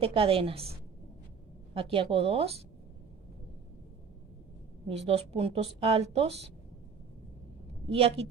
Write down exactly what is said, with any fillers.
de cadenas. Aquí hago dos, mis dos puntos altos, y aquí